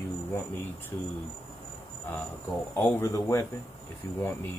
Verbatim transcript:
you want me to uh, go over the weapon, if you want me